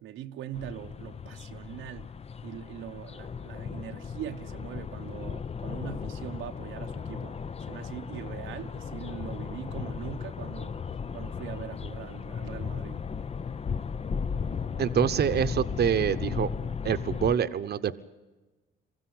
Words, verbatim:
me di cuenta lo, lo pasional y, y lo, la, la energía que se mueve cuando, cuando una afición va a apoyar a su equipo. Se me hace irreal y sí lo viví como nunca cuando, cuando fui a ver a jugar al Real Madrid. Entonces eso te dijo, el fútbol es uno de